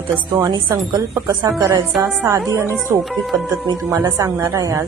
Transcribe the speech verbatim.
असतो आणि संकल्प कसा करायचा, साधी आणि सोपी पद्धत मी तुम्हाला सांगणार आहे आज.